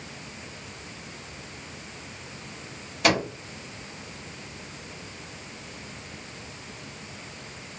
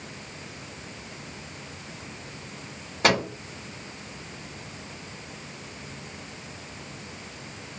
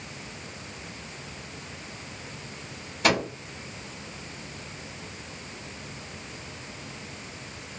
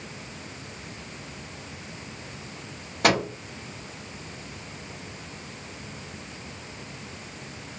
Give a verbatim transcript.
(no speech)